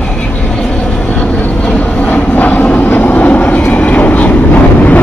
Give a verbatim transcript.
(no speech)